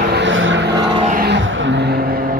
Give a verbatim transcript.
(no speech)